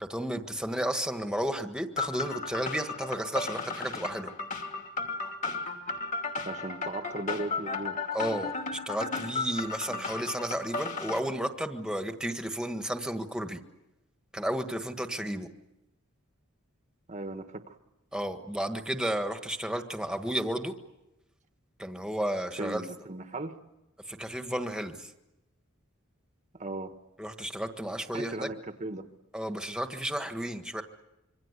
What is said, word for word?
كانت امي بتستناني اصلا لما اروح البيت تاخد الهدوم اللي كنت شغال بيها تحطها في الغساله عشان ريحه الحاجه بتبقى حلوه. عشان تعطر بقى بقية الهدوم. اه اشتغلت بيه مثلا حوالي سنه تقريبا، واول مرتب جبت بيه تليفون سامسونج كوربي، كان اول تليفون تاتش اجيبه. ايوه انا فاكره. اه بعد كده رحت اشتغلت مع ابويا برضو، كان هو شغال فين في المحل؟ في كافيه في فالم هيلز. اه. رحت اشتغلت معاه شويه فاكر انا هناك. الكافيه ده. اه بس اشتغلت فيه شويه حلوين شويه.